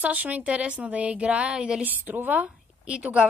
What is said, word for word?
достатъчно интересно да я играя и дали си струва. И тогава